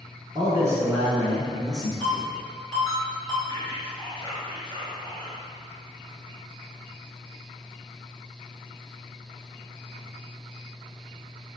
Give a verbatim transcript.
All this to allow me to listen to you.